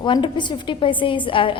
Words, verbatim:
one rupees fifty paise is uh,